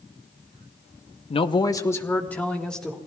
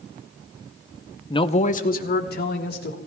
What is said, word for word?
No voice was heard telling us to